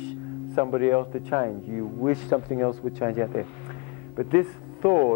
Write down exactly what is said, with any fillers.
somebody else to change. You wish something else would change out there. But this thought